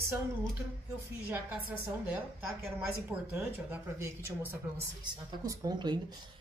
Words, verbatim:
No útero, eu fiz já a castração dela, tá? Que era o mais importante, ó, dá pra ver aqui, deixa eu mostrar pra vocês. Ela tá com os pontos ainda.